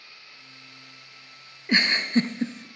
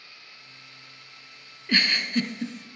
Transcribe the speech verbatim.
(no speech)